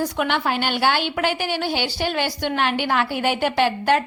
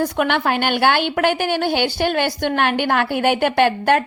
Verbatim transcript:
చూసుకున్నా ఫైనల్ గా ఇప్పుడైతే నేను హెయిర్ స్టైల్ వేస్తున్నా అండి. నాకు ఇదైతే పెద్ద